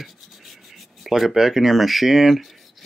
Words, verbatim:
plug it back in your machine,